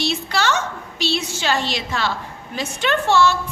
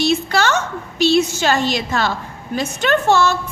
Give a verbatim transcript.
Piece का piece चाहिए था। Mister fox